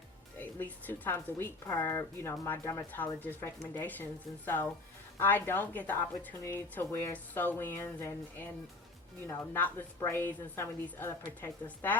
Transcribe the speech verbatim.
at least two times a week per, you know, my dermatologist recommendations. And so I don't get the opportunity to wear sew-ins and, and, you know, knotless braids and some of these other protective styles.